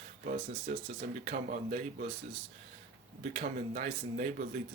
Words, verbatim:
brothers and sisters, and become our neighbors, is becoming nice and neighborly